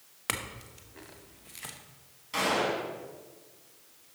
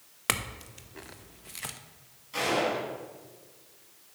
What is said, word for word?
(no speech)